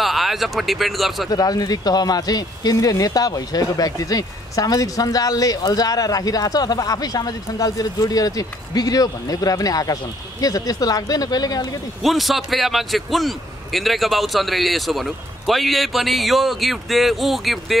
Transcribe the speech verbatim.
आयोजकमा depend गर्छ। राजनीतिक तहमा चाहिँ केन्द्रीय नेता भइसकेको व्यक्ति चाहिँ सामाजिक सञ्जालले अल्झाएर राखिरहेछ अथवा आफै सामाजिक सञ्जालतिर जोडिएर चाहिँ बिग्रियो भन्ने कुरा पनि आएका छन्। के छ त्यस्तो लाग्दैन कहिलेकाहीँ अलिकति? कुन सभ्य मान्छे कुन इन्द्रका बाबु चन्द्रले यसो भन्यो? कहिले पनि यो गिफ्ट दे ऊ गिफ्ट दे